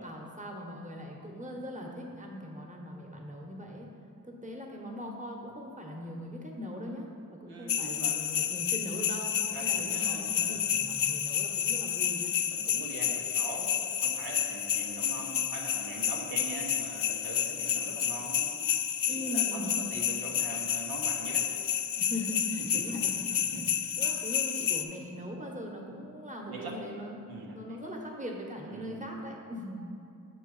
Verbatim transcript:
bảo sao mà mọi người lại cũng rất, rất là thích ăn cái món ăn mà mẹ bạn nấu như vậy ấy. Thực tế là cái món bò kho cũng không phải là nhiều người biết cách nấu đâu nhá, và cũng không phải là nhiều người thường xuyên nấu được đâu. Cái là cái món mà người nấu là cũng rất là vui nhá. Mình cũng có đi ăn thịt cổ, không phải là hàng ngàn nấu ngon, không phải là hàng ngàn nấu chén nha, nhưng mà thật sự thì nó rất là ngon. Chỉ là không có tìm được chỗ nào ngon bằng như này. Cái hương vị của mẹ nấu bao giờ nó cũng là một cái đấy nó, nó rất là khác biệt với cả những cái nơi khác đấy.